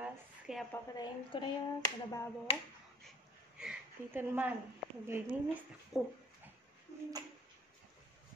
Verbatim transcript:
Kaya papatayin ko na yan sa lababo. Dito naman, maglilinis ako.